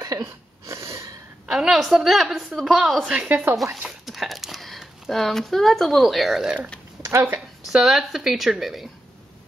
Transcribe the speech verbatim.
But I don't know, if something happens to the paws, I guess I'll watch for that. Um, so that's a little error there. Okay, so that's the featured movie.